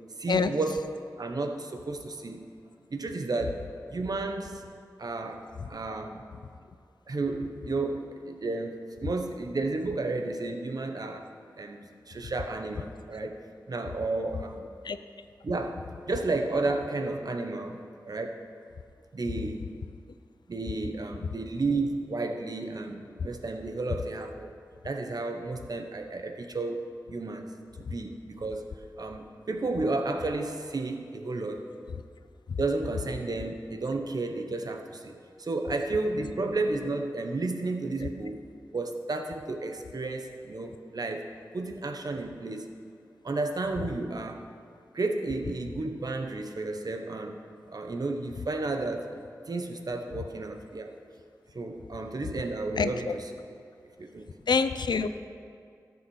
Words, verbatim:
see what Yes. I'm not supposed to see. The truth is that humans are, are your um, most. There is a book I read. They say humans are um, social animals, right? Now, or yeah, just like other kind of animal, right? They they um, they live widely and most times the whole of them happen. That is how most time I, I, I picture humans to be because um, people will actually say a whole lot doesn't concern them, they don't care, they just have to say. So I feel the problem is not um, listening to these people, but starting to experience, you know, life, putting action in place, understand who you are, create a, a good boundaries for yourself, and uh, you know, you find out that things will start working out. Yeah. So um, to this end, I would love to Okay. see a few things. Thank you.